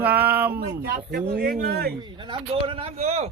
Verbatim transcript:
งามโอ้โหน้ำดูน้ำดู